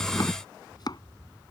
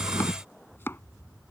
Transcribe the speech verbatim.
(no speech)